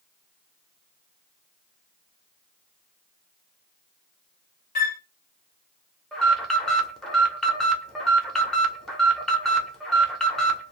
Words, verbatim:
(no speech)